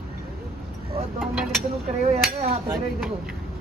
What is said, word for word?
ਉਹ ਦੋ ਮਿੰਟ ਤੈਨੂੰ ਕਰਿਓ ਯਾਰ ਹੱਥ ਕਰਾਈ ਦੇਖੋ